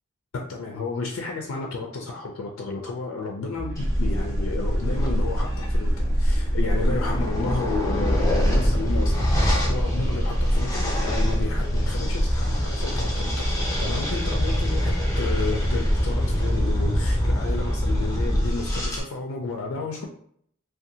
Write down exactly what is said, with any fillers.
لا تمام، هو مش في حاجه اسمها انا اتولدت صح واتولدت غلط. هو ربنا يعني دايما هو حطك في المكان. يعني لا يحمل الله نفسا الا وسعها. هو ربنا اللي حطك في المكان، يعني ما بيح- ما بيخليكش تستحمل على فوق انت اتولدت غلط. لو انت اتربيت اتولدت في العائله مثلا اللي هي دي مختلفه، فهو مجبر على ده.